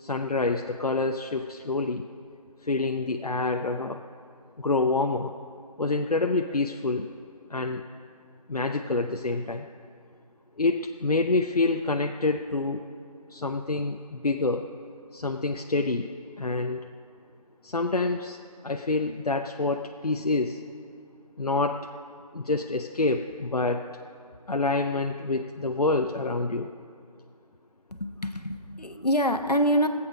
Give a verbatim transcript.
Sunrise, the colors shift slowly, feeling the air uh, grow warmer, was incredibly peaceful and magical at the same time. It made me feel connected to something bigger, something steady, and sometimes I feel that's what peace is, not just escape, but alignment with the world around you. Yeah, and you know